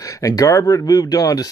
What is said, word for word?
And Garber had moved on to